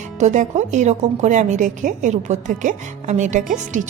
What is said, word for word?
তো দেখো এরকম করে আমি রেখে এর উপর থেকে আমি এটাকে স্টিচ